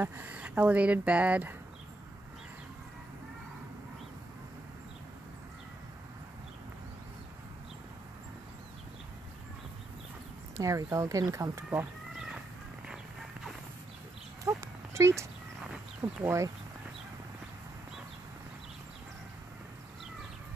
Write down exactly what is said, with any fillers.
elevated bed. There we go, getting comfortable. Oh, treat. Good boy.